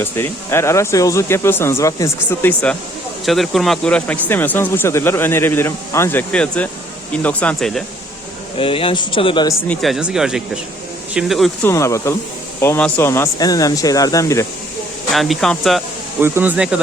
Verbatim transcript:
göstereyim. Eğer araçla yolculuk yapıyorsanız, vaktiniz kısıtlıysa, çadır kurmakla uğraşmak istemiyorsanız bu çadırları önerebilirim. Ancak fiyatı bin doksan TL. Ee, yani şu çadırlara sizin ihtiyacınızı görecektir. Şimdi uyku tulumuna bakalım. Olmazsa olmaz en önemli şeylerden biri. Yani bir kampta uykunuz ne kadar